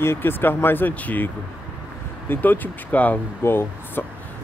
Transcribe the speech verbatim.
E aqui os carros mais antigos. Tem todo tipo de carro, igual